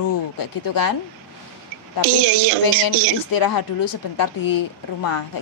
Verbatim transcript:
kayak gitu kan, tapi iya, iya, pengen iya. istirahat dulu sebentar di rumah kayak